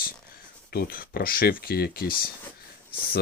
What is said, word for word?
тут прошивки якісь з